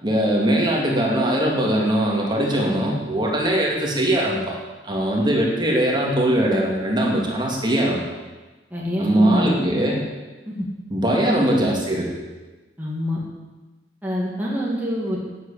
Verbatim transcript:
இந்த மேல்நாட்டுக்காரனோ, ஐரோப்பாக்காரனோ அங்க படிச்சவனோ, உடனே எடுத்து செய்ய ஆரம்பிப்பான். அவன் வந்து வெற்றி அடையறான், தோல்வி அடையறான். ரெண்டாம் பட்சம். ஆனா செய்ய ஆரம்பிப்பான். சரியா நம்ம சொன்னீங்க. ஆளுக்கு ம்ஹ்ம். பயம் ரொம்ப ஜாஸ்தி இருக்கு. ஆமா. அ அதுக்காக வந்து ஒரு